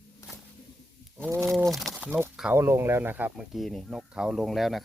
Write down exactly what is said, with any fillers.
โอ้นกเขาลงแล้วนะครับเมื่อกี้นี่นกเขาลงแล้วนะ